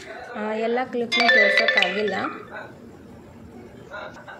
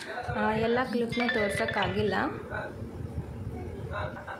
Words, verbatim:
ಎಲ್ಲ ಕ್ಲಿಪ್ನ ತೋರ್ಸೋಕ್ಕಾಗಿಲ್ಲ.